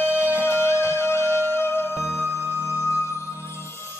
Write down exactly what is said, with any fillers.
(no speech)